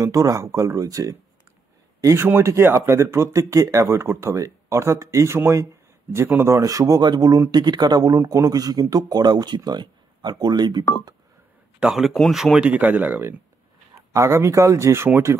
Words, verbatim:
পর্যন্ত রাহুকাল রয়েছে। এই সময়টিকে আপনাদের প্রত্যেককে অ্যাভয়েড করতে হবে, অর্থাৎ এই সময় যে কোনো ধরনের শুভ কাজ বলুন, টিকিট কাটা বলুন, কোনো কিছু কিন্তু করা উচিত নয়, আর করলেই বিপদ। তাহলে কোন সময়টিকে কাজে লাগাবেন? আগামীকাল যে সময়টির